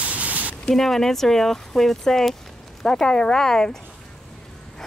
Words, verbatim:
You know, in Israel, we would say, that guy arrived.